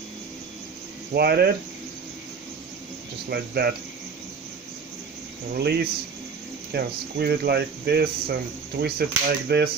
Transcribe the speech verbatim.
Widen, just like that. Release. You can squeeze it like this and twist it like this.